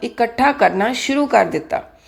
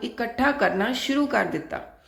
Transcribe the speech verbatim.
ਇਕੱਠਾ ਕਰਨਾ ਸ਼ੁਰੂ ਕਰ ਦਿੱਤਾ।